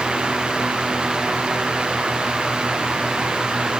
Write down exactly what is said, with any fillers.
(no speech)